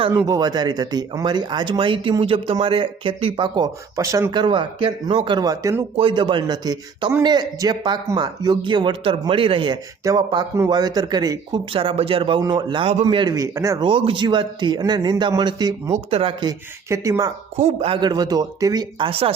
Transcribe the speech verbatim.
અનુભવ આધારિત હતી। અમારી આ જ માહિતી મુજબ તમારે ખેતી પાકો પસંદ કરવા કે ન કરવા તેનું કોઈ દબાણ નથી। તમને જે પાકમાં યોગ્ય વળતર મળી રહે તેવા પાકનું વાવેતર કરી ખૂબ સારા બજાર ભાવનો લાભ મેળવી અને રોગ જીવાતથી અને નિંદામણથી મુક્ત રાખી ખેતીમાં ખૂબ આગળ વધો તેવી આશા